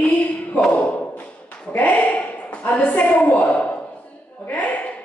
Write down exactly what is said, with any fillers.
hold. Okay? And the second one. Okay?